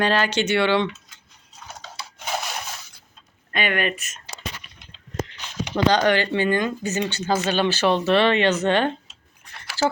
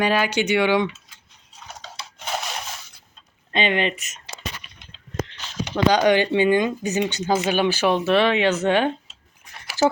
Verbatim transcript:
Merak ediyorum. Evet. Bu da öğretmenin bizim için hazırlamış olduğu yazı.